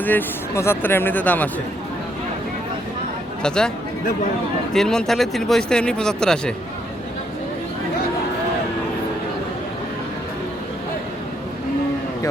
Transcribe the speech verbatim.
পঁচাত্তর এমনিতে দাম আসে চাচা, তিন মন থাকলে তিন পঁচিশ তো এমনি পঁচাত্তর আসে।